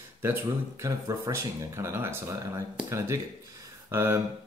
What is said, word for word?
that's really kind of refreshing and kind of nice, and I, and I kind of dig it. Um,